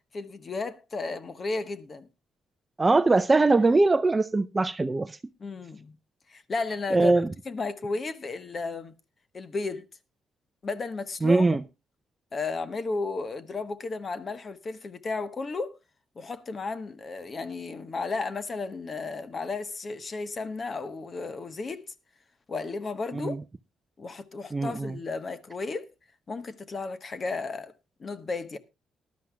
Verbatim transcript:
في الفيديوهات مغرية جدا. اه تبقى سهله وجميله وكل حاجه، بس ما تطلعش حلوه. امم لا لا انا آه، جربت في الميكروويف ال- البيض، بدل ما تسلقه امم آه، اعمله اضربه كده مع الملح والفلفل بتاعه كله، وحط معاه آه، يعني معلقة مثلا آه، معلقة ش- شاي سمنة او أو زيت، وقلبها برضو، وحط وحطها في امم الميكروويف. ممكن تطلع لك حاجة نوت باد يعني.